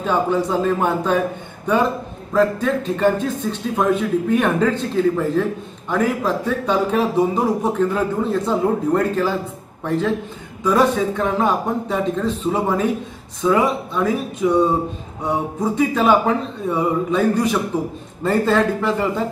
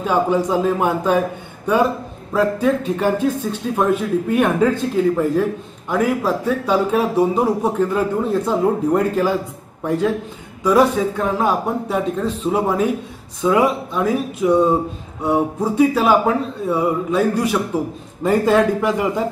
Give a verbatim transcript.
अकोल्याला चालले मानताय तर प्रत्येक ठिकाणची सिक्स्टी फाईव्हची डीपी ही हंड्रेडची केली पाहिजे आणि प्रत्येक तालुक्याला दोन दोन उपकेंद्र देऊन याचा लोड डिवाइड केला पाहिजे तरच शेतकऱ्यांना आपण त्या ठिकाणी सुलभ आणि सरळ आणि पुरती त्याला आपण लाईन देऊ शकतो नाही तर ह्या डीप्या जळतात